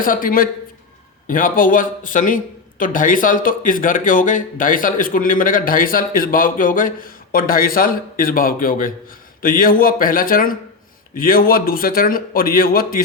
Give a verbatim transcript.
साथी में यहाँ पर हुआ शनि, तो ढाई साल तो इस घर के हो गए, ढाई साल इस कुंडली में रहेगा, ढाई साल इस भाव के हो गए और ढाई साल इस भाव के हो गए। तो ये हुआ पहला चरण, ये हुआ दूसरा चरण और ये हुआ तीसरा